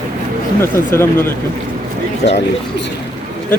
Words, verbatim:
Cümleten selamünaleyküm. Ve aleykümselam.